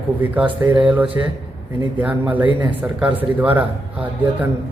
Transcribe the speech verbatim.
ખૂબ વિકાસ થઈ રહેલો છે, એની ધ્યાનમાં લઈને સરકારશ્રી દ્વારા આ અદ્યતન